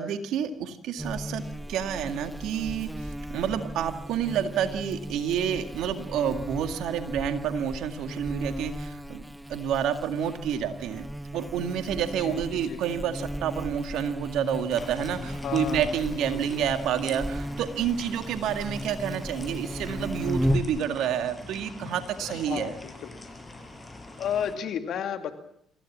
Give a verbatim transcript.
देखिए, उसके साथ-साथ क्या है ना कि मतलब आपको नहीं लगता कि ये मतलब अ, बहुत सारे ब्रांड प्रमोशन सोशल मीडिया के द्वारा प्रमोट किए जाते हैं और उनमें से जैसे हो गया कि कई बार सट्टा प्रमोशन बहुत ज़्यादा हो जाता है ना, कोई हाँ, बैटिंग गैम्बलिंग ऐप आ गया, तो इन चीज़ों के बारे में क्या कहना चाहेंगे? इससे मतलब यूथ भी बिगड़ रहा है, तो ये कहाँ तक सही हाँ, है? बिल्कुल। अ, जी, मैं बत